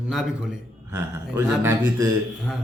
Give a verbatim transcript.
নাভি খোলে, হ্যাঁ হ্যাঁ, ওই যে নাভিতে, হ্যাঁ